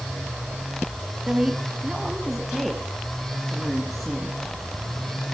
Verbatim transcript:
Billy, how long does it take to learn to sing?